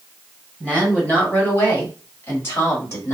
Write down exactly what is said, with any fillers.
Nan would not run away, and Tom did not.